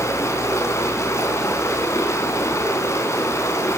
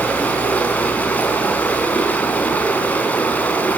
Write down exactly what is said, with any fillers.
(no speech)